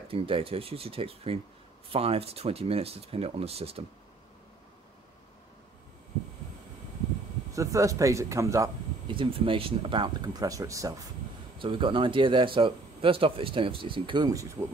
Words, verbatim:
data. It usually takes between five to twenty minutes depending on the system. So the first page that comes up is information about the compressor itself. So we've got an idea there. So first off, it's telling us it's in cooling, which is what